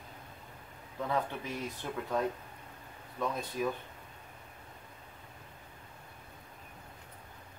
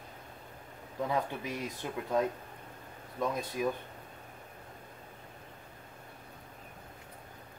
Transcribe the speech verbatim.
Don't have to be super tight, as long as sealed.